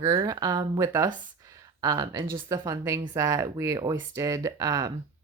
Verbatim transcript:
um, with us, um, and just the fun things that we always did, um,